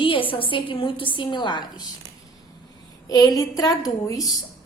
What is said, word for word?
dias são sempre muito similares. Ele traduz